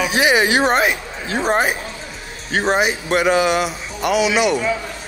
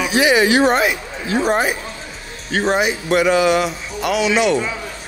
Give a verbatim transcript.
Yeah, you're right. You're right. You're right. But uh, I don't know.